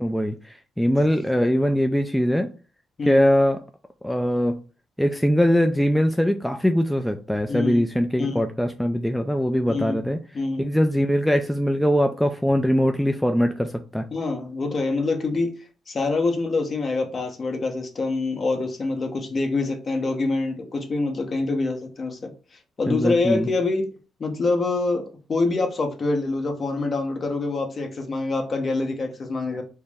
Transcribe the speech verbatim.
वही email, even ये भी चीज़ है हम्म। क्या, अ, एक सिंगल जीमेल से भी काफ़ी कुछ हो सकता है। ऐसा भी हम्म। रिसेंट के एक हम्म। पॉडकास्ट में भी देख रहा था, वो भी बता हम्म। रहे थे हम्म। कि जस्ट जीमेल का एक्सेस मिल गया वो आपका फ़ोन रिमोटली फॉर्मेट कर सकता है। हाँ वो तो है, मतलब क्योंकि सारा कुछ मतलब उसी में आएगा, पासवर्ड का सिस्टम, और उससे मतलब कुछ देख भी सकते हैं डॉक्यूमेंट, कुछ भी मतलब कहीं पे भी जा सकते हैं उससे। और दूसरा यह है एग्जैक्टली। कि अभी मतलब अ, कोई भी आप सॉफ्टवेयर ले लो, जब फोन में डाउनलोड करोगे वो आपसे एक्सेस मांगेगा, आपका गैलरी का एक्सेस मांगेगा।